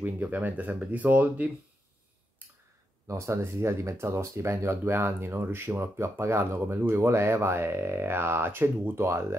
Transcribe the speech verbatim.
quindi ovviamente sempre di soldi. Nonostante si sia dimezzato lo stipendio da due anni, non riuscivano più a pagarlo come lui voleva e ha ceduto al,